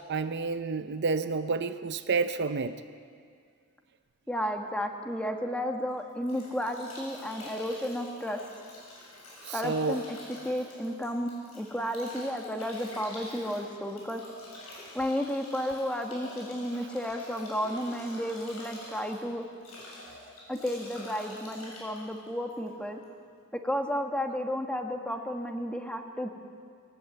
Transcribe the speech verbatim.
I mean, there's nobody who spared from it. Yeah, exactly. As well as the inequality and erosion of trust. Corruption So, explicates income equality as well as the poverty also, because many people who have been sitting in the chairs of government, they would like try to uh, take the bribe money from the poor people. Because of that, they don't have the proper money. They have to